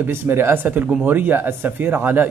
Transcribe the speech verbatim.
باسم رئاسة الجمهورية السفير علاء